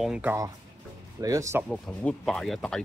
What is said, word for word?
放假嚟咗十六同 Woodbine 嘅大